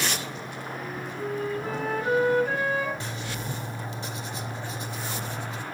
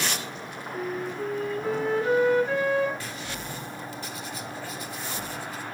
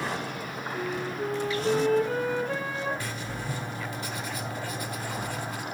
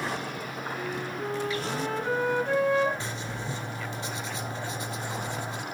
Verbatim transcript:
(no speech)